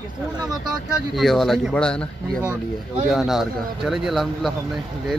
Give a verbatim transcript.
ये वाला जो बड़ा है ना ये हमने लिया है अनार का। चले जी अल्हम्दुलिल्लाह हमने ले